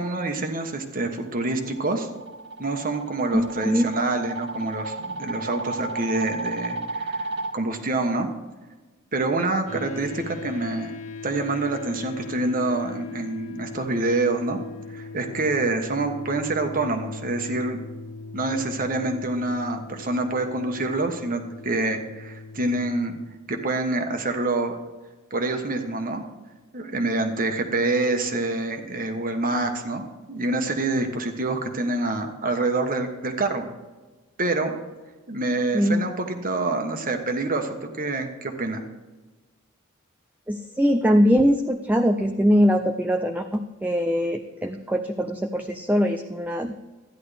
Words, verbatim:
unos diseños este, futurísticos, no son como los tradicionales, ¿no? Como los, de los autos aquí de, de combustión, ¿no? Pero una característica que me está llamando la atención, que estoy viendo en, en estos videos, ¿no? Es que son, pueden ser autónomos, es decir, no necesariamente una persona puede conducirlos, sino que tienen, que pueden hacerlo por ellos mismos, ¿no? Mediante G P S, eh, Google Maps, ¿no? Y una serie de dispositivos que tienen a, alrededor del, del carro. Pero me mm. suena un poquito, no sé, peligroso. ¿Tú qué, qué opinas? Sí, también he escuchado que tienen el autopiloto, ¿no? Que el coche conduce por sí solo y es como una